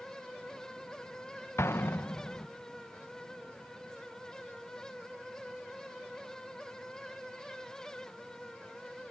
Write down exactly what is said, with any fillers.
(no speech)